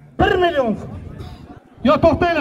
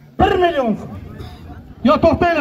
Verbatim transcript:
bir million. Yo, to'xtanglar.